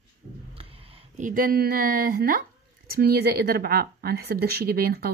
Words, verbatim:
اذا هنا ثمانية زائد أربعة غنحسب داكشي اللي باين